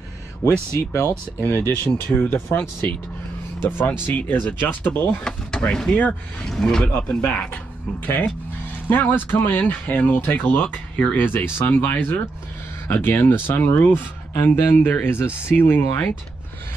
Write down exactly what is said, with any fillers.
with seat belts in addition to the front seat. The front seat is adjustable right here. Move it up and back, okay? Now let's come in and we'll take a look. Here is a sun visor. Again, the sunroof, and then there is a ceiling light.